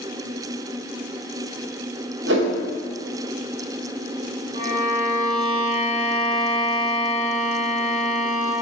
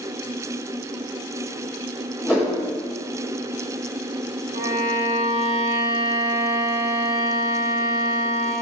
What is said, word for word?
(no speech)